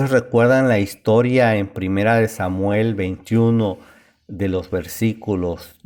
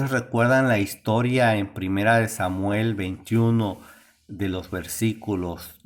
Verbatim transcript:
¿Recuerdan la historia en Primera de Samuel veintiuno de los versículos